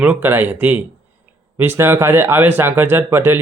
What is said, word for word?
નિમણૂક કરાઈ હતી. વિસનગર ખાતે આવેલ સાંકરચંદ પટેલ